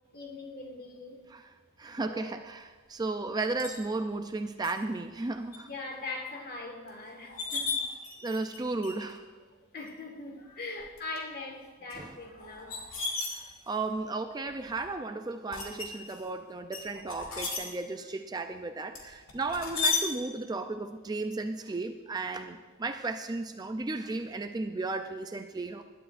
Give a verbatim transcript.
Okay, so weather has more mood swings than me. That was too rude. Um, okay, we had a wonderful conversations about uh, different topics and we are just chit chatting with that. Now, I would like to move to the topic of dreams and sleep. And my questions now, did you dream anything weird recently? You know?